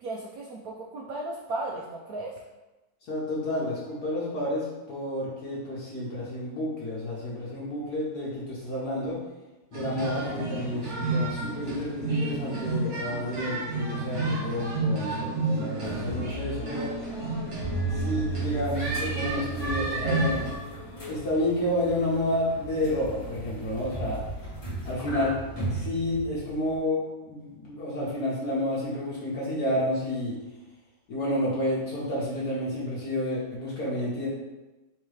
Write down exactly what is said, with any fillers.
pienso que es un poco culpa de los padres, ¿no crees? O sea, total, es culpa de los padres porque pues siempre ha sido un bucle, o sea, siempre ha sido un bucle del que tú estás hablando, de la moda que también es un tema súper interesante, cada día, o sea, me agradezco mucho eso, pero sí, digamos, que está bien que vaya una moda de ropa, por ejemplo, ¿no? O sea, al final, sí, es como, o sea, al final la moda siempre busca encasillarnos y Y bueno, uno puede soltarse, yo también siempre he sido de buscar mi identidad,